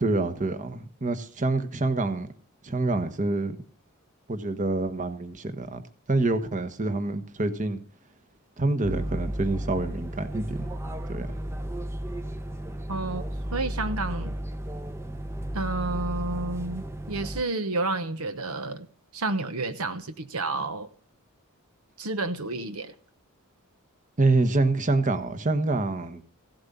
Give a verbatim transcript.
对啊，对啊。那香香港香港也是，我觉得蛮明显的啊，但也有可能是他们最近他们的人可能最近稍微敏感一点，对啊。哦，所以香港，嗯，也是有让你觉得像纽约这样子比较资本主义一点。诶，香香港哦，香港